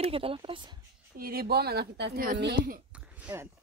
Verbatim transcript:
Quería que te las presa. Y de boa, mas não que tá assim a mim.